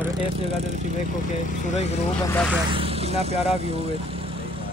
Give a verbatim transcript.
और इस जगह से देखो कि सूरज गरूब बनता है, कितना प्यारा व्यू है।